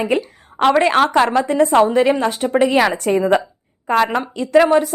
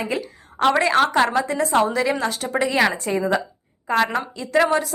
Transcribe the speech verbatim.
എങ്കിൽ അവിടെ ആ കർമ്മത്തിന്റെ സൗന്ദര്യം നഷ്ടപ്പെടുകയാണ് ചെയ്യുന്നത്. കാരണം ഇത്തരമൊരു